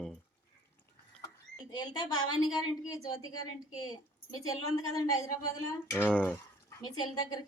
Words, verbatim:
వెళ్తే భవానీ గారింటికి జ్యోతి గారింటికి మీ చెల్లి ఉంది కదండి హైదరాబాద్ లో మీ చెల్లి దగ్గరికి